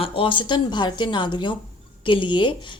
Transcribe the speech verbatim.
औसतन भारतीय नागरिकों के लिए